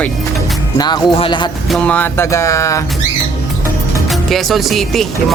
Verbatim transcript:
Nakakuha lahat ng mga taga Quezon City.